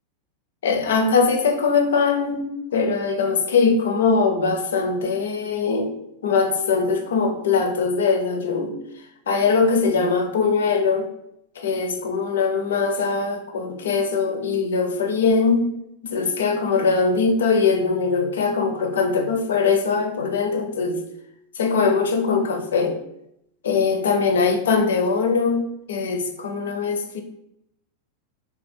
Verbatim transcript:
Eh, acá sí se come pan, pero digamos que hay como bastante, bastantes como platos de desayuno. Hay algo que se llama buñuelo, que es como una masa con queso y lo fríen, entonces queda como redondito y el buñuelo queda como crocante por fuera y suave por dentro, entonces se come mucho con café. Eh, también hay pan de bono, que es como una mezcla.